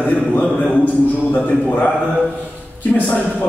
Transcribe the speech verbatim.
do ano, né, o último jogo da temporada. Que mensagem tu pode